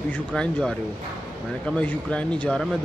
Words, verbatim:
Ukraine जा रहे हो? मैंने कहा मैं यूक्रेन नहीं जा रहा, मैं